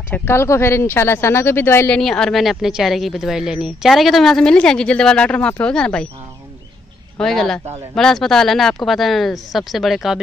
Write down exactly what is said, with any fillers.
कल को फिर इंशाल्लाह सना को भी दवाई लेनी है और मैंने अपने चेहरे की भी दवाई लेनी है। चेहरे की तो यहाँ से मिलनी जाएगी, जल्द वाला डॉक्टर वहाँ पे होगा ना भाई? होएगा। बड़ा अस्पताल है ना, आपको पता है सबसे बड़े काबिल